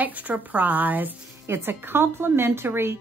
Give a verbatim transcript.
extra prize. It's a complimentary